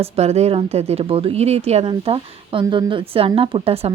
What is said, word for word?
ಬರದೇ ಇರೋವಂಥದ್ದು ಇರ್ಬೋದು. ಈ ರೀತಿಯಾದಂಥ ಒಂದೊಂದು ಸಣ್ಣ ಪುಟ್ಟ ಸಮ